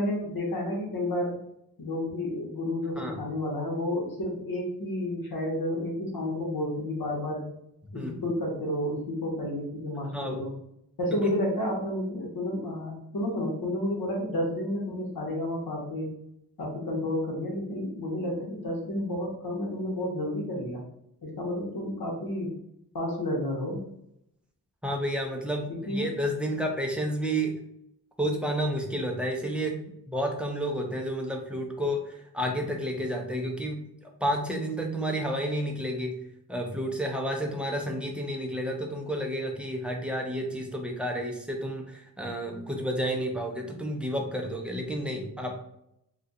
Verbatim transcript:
मैंने देखा है ना कि कई बार जो भी गुरु जो हाँ। सिखाने वाला है वो सिर्फ एक ही शायद एक ही साउंड को बोलते कि बार बार इसी हम्म। को करते रहो, इसी को करिए, इसी पे मास्टर हाँ, करो। जैसे क्योंकि मुझे लगता है आपने मुझे तूने अ, सुनो सुनो तुमने मुझे बोला कि दस दिन में तुमने सारे गामा पा पे काफी कंट्रोल कर लिया, लेकिन मुझे लगता है कि दस दिन बहुत कम है, तुमने बहुत जल्दी कर लिया। इसका मतलब तुम काफी फास्ट लर्नर हो। हाँ भैया, मतलब क्योंकि ये दस दिन का पेशेंस भी खोज पाना मुश्किल होता है, इसीलिए बहुत कम लोग होते हैं जो मतलब फ्लूट को आगे तक लेके जाते हैं, क्योंकि पाँच छः दिन तक तुम्हारी हवा ही नहीं निकलेगी। फ्लूट से हवा से तुम्हारा संगीत ही नहीं निकलेगा, तो तुमको लगेगा कि हट यार ये चीज़ तो बेकार है, इससे तुम अ, कुछ बजा ही नहीं पाओगे, तो तुम गिव अप कर दोगे। लेकिन नहीं, आप